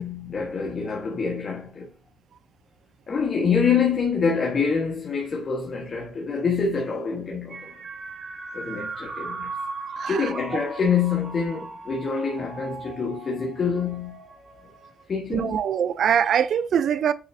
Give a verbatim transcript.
that uh, you have to be attractive. I mean, you, you really think that appearance makes a person attractive? Uh, This is the topic we can talk about for the next thirty minutes. Do you think attraction is something which only happens due to physical features? No, I, I think physical